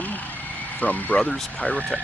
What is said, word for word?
from Brothers Pyrotechnics.